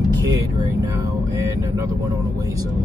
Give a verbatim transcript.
kid right now, and another one on the way. So